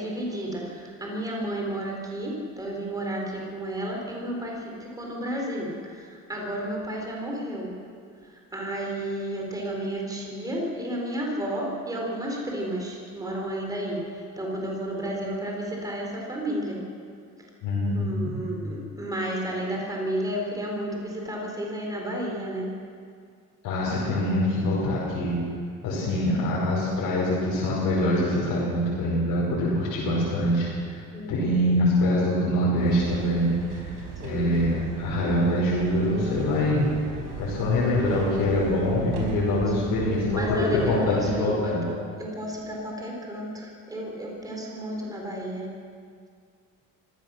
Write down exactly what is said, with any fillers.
dividida. A minha mãe mora aqui, então eu vim morar aqui com ela e o meu pai ficou no Brasil. Agora o meu pai já morreu. Aí eu tenho a minha tia e a minha avó e algumas primas que moram ainda aí. Então quando eu vou no Brasil é para visitar essa família. Hum, mas além da família, eu queria muito visitar vocês aí na Bahia, né? Ah, você tem que voltar aqui. Assim, as praias aqui são as melhores, você sabe muito bem, vai poder curtir bastante. Tem as praias do Nordeste também, é, Arraial da Ajuda, você vai, vai só relembrar o que era bom e viver novas experiências. Mas vai ter vontade de voltar. Eu posso ir para qualquer canto, eu, eu penso muito na Bahia.